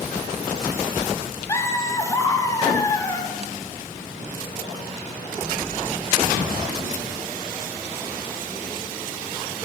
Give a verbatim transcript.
(no speech)